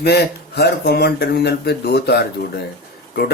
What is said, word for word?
में हर common terminal पे दो तार जुड़ रहे हैं।